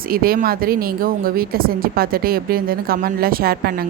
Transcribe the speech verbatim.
இதே மாதிரி நீங்கள் உங்கள் வீட்டில் செஞ்சு பார்த்துட்டு எப்படி இருந்ததுன்னு கமெண்டில் ஷேர் பண்ணுங்கள்.